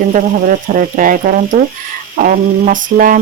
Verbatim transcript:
ଚିନ୍ତା ଭାବରେ ଥରେ ଟ୍ରାଏ କରନ୍ତୁ। ଆଉ ମସଲା